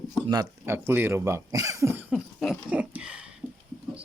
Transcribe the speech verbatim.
not a clear back.